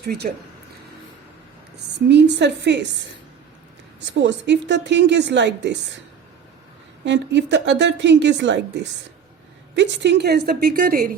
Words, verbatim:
region. Mean surface. Suppose if the thing is like this and if the other thing is like this, which thing has the bigger area?